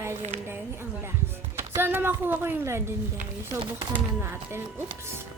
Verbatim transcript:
Legendary ang last. Sana makuha ko yung legendary. So, buksan na natin. Oops.